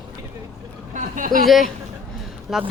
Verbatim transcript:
ওই যে লাভ